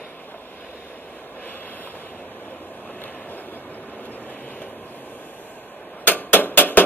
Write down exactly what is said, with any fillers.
(no speech)